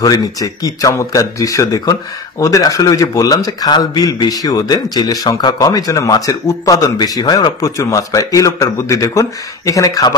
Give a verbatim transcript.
ধরে নিচ্ছে। কি চমৎকার দৃশ্য দেখুন। ওদের আসলে ওই যে বললাম যে খাল বিল বেশি, ওদের জেলের সংখ্যা কম, এই জন্য মাছের উৎপাদন বেশি হয়, ওরা প্রচুর মাছ পায়। এই লোকটার বুদ্ধি দেখুন, এখানে খাবার